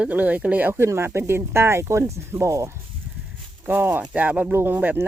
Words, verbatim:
เลยก็เลยเอาขึ้นมาเป็นดินใต้ก้นบ่อก็จะบำรุงแบบ